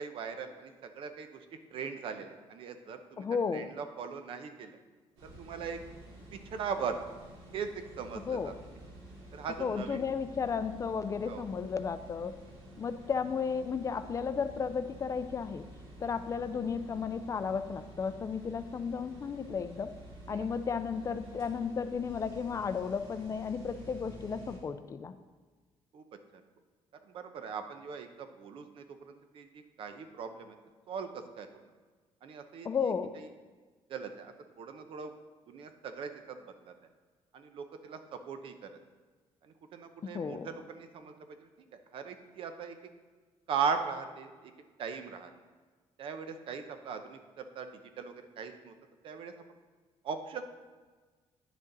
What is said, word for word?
काही व्हायरल आणि सगळ्या काही गोष्टी ट्रेंड झालेल्या आहे. आणि जर तुम्ही त्या हो, ट्रेंडला फॉलो नाही केलं, तर तुम्हाला एक पिछडा वर्ग हेच एक समजलं हो. जातं. तर हा जो हो, नवीन जुन्या विचारांचं वगैरे हो, समजलं जातं. मग त्यामुळे म्हणजे आपल्याला जर प्रगती करायची आहे, तर आपल्याला दुनियेप्रमाणे चालावंच लागतं, असं मी तिला समजावून सांगितलं एकदम. आणि मग त्यानंतर त्यानंतर तिने मला केव्हा अडवलं पण नाही आणि प्रत्येक गोष्टीला सपोर्ट केला. खूपच छान. खूप. कारण बरोबर आहे, आपण जेव्हा एकदा बोलूच नाही तोपर्यंत ते जे काही प्रॉब्लेम आहे ते सॉल्व्ह कसं काय होणार. आणि असंही नाही हो, आहे की काही गलत आहे. आता थोडं ना थोडं दुनिया सगळ्याच याच्यात बदलत आहे आणि लोक त्याला सपोर्टही करत आहे. आणि कुठे ना कुठे हो, मोठ्या लोकांनी समजलं पाहिजे, ठीक आहे, हर एकची आता एक एक काळ राहते, एक एक टाइम राहते. त्यावेळेस काहीच आपलं आधुनिक करता डिजिटल वगैरे काहीच नव्हतं, तर त्यावेळेस आपण ऑप्शन